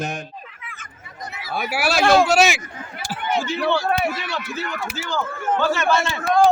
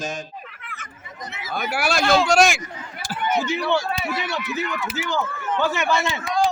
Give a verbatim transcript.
啊，干了，有个人，出去我，出去我，出去我，出去我，发财发财。